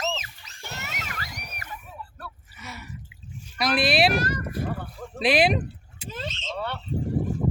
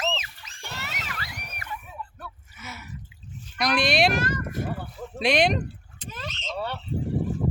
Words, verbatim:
น้องลินลิน